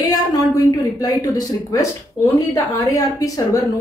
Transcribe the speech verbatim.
They are not going to reply to this request. Only the R A R P server knows